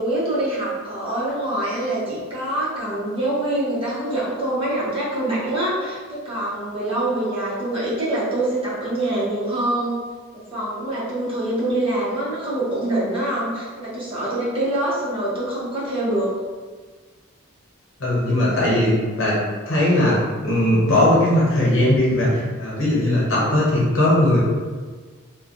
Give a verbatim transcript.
Với tôi đi học ở nước ngoài á là chỉ có cần giáo viên người ta hướng dẫn tôi mấy động tác cơ bản á, chứ còn về lâu về dài tôi nghĩ chắc là tôi sẽ tập ở nhà nhiều hơn. Một phần cũng là tôi thời gian tôi đi làm á, nó không được ổn định á ông, là tôi sợ tôi đăng ký lớp xong rồi tôi không có theo được. Ừ, nhưng mà tại vì bà thấy là ừm, bỏ một cái khoảng thời gian đi và à, ví dụ như là tập á, thì có người